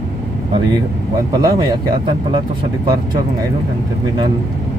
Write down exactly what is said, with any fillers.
Pari, kuan pala, may akyatan pala to sa departure mga idol, ang terminal